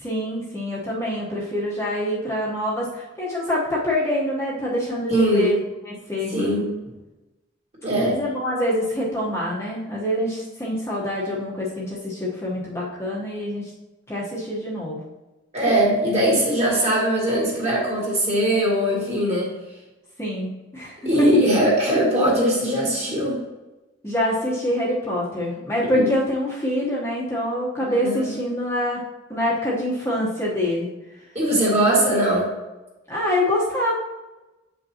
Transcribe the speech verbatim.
Sim, sim, eu também. Eu prefiro já ir para novas. A gente não sabe o que tá perdendo, né? Tá deixando de viver, de Sim, conhecer. sim. Mas É, é bom às vezes retomar, né? Às vezes a gente sente saudade de alguma coisa que a gente assistiu que foi muito bacana e a gente quer assistir de novo. é. E daí você já sabe mais ou menos o que vai acontecer, ou enfim, né? Sim, E Harry, Harry Potter, você já assistiu? já assisti Harry Potter. Mas é porque eu tenho um filho, né? Então eu acabei Ah. assistindo na, na época de infância dele. E você gosta, não? Ah, eu gostava.